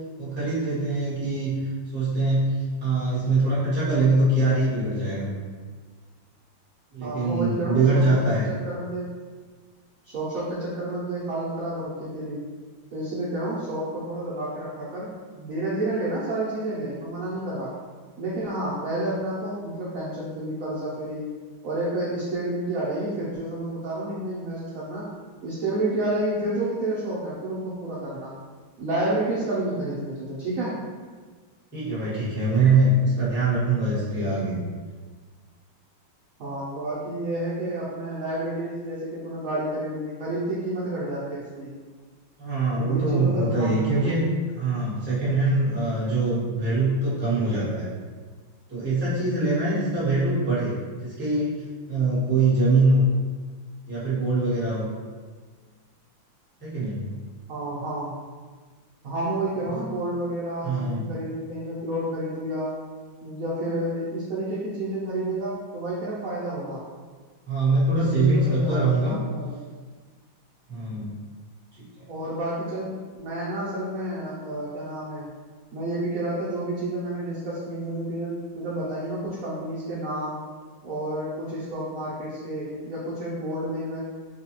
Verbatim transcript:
वो खरीद लेते हैं कि सोचते हैं हाँ इसमें थोड़ा खर्चा कर लेंगे तो क्या ही बिगड़ जाएगा, हाँ तो वही कह लेकिन रहा हूँ ना, बिगड़ शौक शौक जाता के है। चक्कर में देख, शौक शौक के चक्कर में तो देख हालत खराब हो रखी है तेरी। तो इसलिए कह रहा हूँ शौक को थोड़ा दबा के रखा कर, धीरे धीरे लेना सारी चीजें ले, मैं मना नहीं कर रहा। लेकिन हाँ पहले अपना तो मतलब टेंशन फ्री, कर्जा फ्री, और एक स्टेबिलिटी आ जाएगी, फिर जो जो मैं बता रहा हूँ इनमें इन्वेस्ट करना, स्टेबिलिटी आ जाएगी, फिर जो भी तेरे शौक है फिर उनको पूरा करना। लायबिलिटीज कभी नहीं खरीदनी तुझे, ठीक है। ठीक है भाई, ठीक है, मैं इसका ध्यान रखूंगा इसलिए आगे। हाँ बाकी ये है कि अपने लायबिलिटीज, जैसे कि तूने गाड़ी खरीद ली, खरीदती कीमत घट जाती है उसकी, हाँ तो वो इन तो चीजों का होता ही ध्यान है रखना। क्योंकि हाँ सेकंड हैंड जो वैल्यू तो कम हो जाता है। तो ऐसा चीज लेना है जिसका वैल्यू बढ़े, जिसकी अ, कोई जमीन हो या फिर गोल्ड वगैरह हो, है कि नहीं? हाँ हाँ हाँ, मैं वही कह रहा हूँ ना, गोल्ड वगैरह हाँ जमीन खरीद ली, कहीं पे प्लॉट खरीद लिया, या फिर इस तरीके की चीजें खरीदेगा तो भाई तेरा फायदा होगा। हाँ, मैं थोड़ा इन चीजों सेविंग्स का करता ध्यान रहूंगा। रखना। हाँ ठीक है। और बाकी चल, मैं ना असल में अ, क्या नाम है, मैं ये भी कह रहा था, जो भी चीजें मैंने डिस्कस की, जो जो चीजें तुझे बताई ना, कुछ कंपनीज के नाम और कुछ स्टॉक मार्केट्स के, या कुछ गोल्ड में इन्वेस्ट